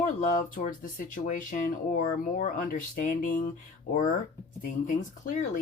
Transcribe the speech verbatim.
more love towards the situation, or more understanding, or seeing things clearly.